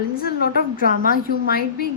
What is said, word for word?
There is a lot of drama. You might be